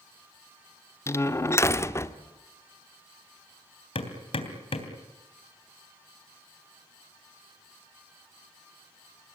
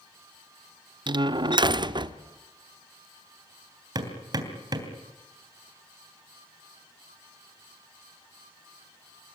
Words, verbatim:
(no speech)